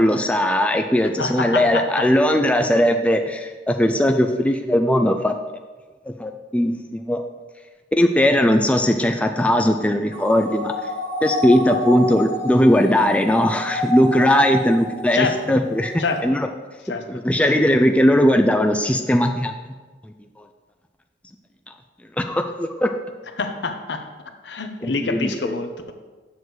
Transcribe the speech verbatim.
lo sa, e quindi ho detto, secondo me lei a Londra sarebbe la persona più felice del mondo, infatti è tantissimo. E in terra non so se ci hai fatto caso, te lo ricordi, ma c'è scritto appunto dove guardare, no? Look right, look left. Certo, certo, e loro, certo. Mi faceva ridere perché loro guardavano sistematicamente ogni volta. E lì capisco molto.